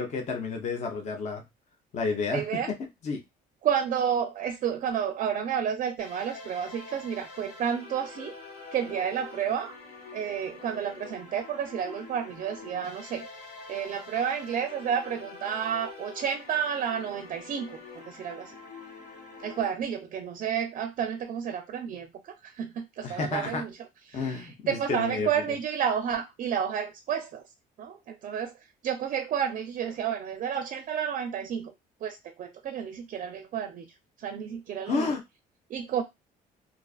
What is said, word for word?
que termines de desarrollar la, la idea. ¿La idea? Sí. Cuando, estu- cuando ahora me hablas del tema de las pruebas cíclicas, mira, fue tanto así que el día de la prueba, eh, cuando la presenté, por decir algo, el cuadernillo decía, no sé, eh, la prueba de inglés es de la pregunta ochenta a la noventa y cinco, por decir algo así. El cuadernillo, porque no sé actualmente cómo será, pero en mi época, mucho, te pasaban el cuadernillo y la hoja y la hoja de respuestas, ¿no? Entonces yo cogí el cuadernillo y yo decía, bueno, desde la ochenta a la noventa y cinco, pues te cuento que yo ni siquiera abrí el cuadernillo, o sea, ni siquiera lo vi, y co-